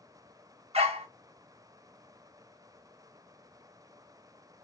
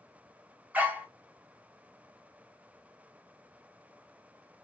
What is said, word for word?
(no speech)